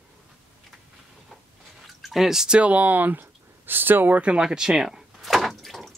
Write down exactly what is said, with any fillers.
And it's still on, still working like a champ.